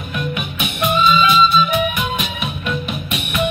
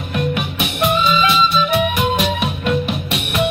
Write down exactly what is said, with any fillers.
(no speech)